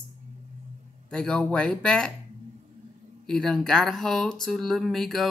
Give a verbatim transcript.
They go way back. He done got a hold to Lil Migo